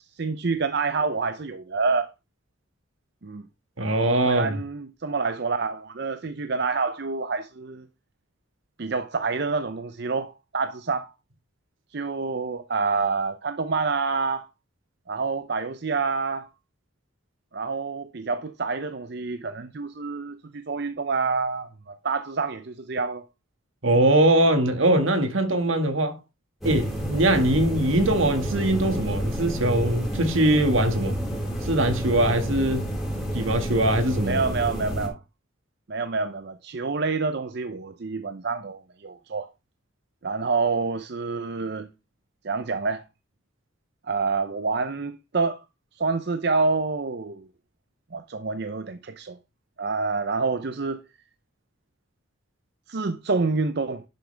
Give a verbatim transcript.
兴趣跟爱好我还是有的，嗯，哦，虽然这么来说啦，我的兴趣跟爱好就还是比较宅的那种东西咯，大致上就呃看动漫啊，然后打游戏啊，然后比较不宅的东西可能就是出去做运动啊，大致上也就是这样咯。哦，那哦，那你看动漫的话，诶，你看你你运动哦，你是运动什么？你是喜欢出去玩什么？是篮球啊，还是羽毛球啊，还是什么？没有没有没有没有没有没有没有没有球类的东西我基本上都没有做。然后是怎样讲呢？呃，我玩的算是叫，我中文也有点棘手啊，然后就是自重运动。